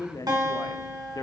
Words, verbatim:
and quiet.